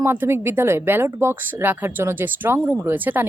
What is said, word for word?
মাধ্যমিক বিদ্যালয়ে ballot box রাখার জন্য যে স্ট্রং রুম রয়েছে তা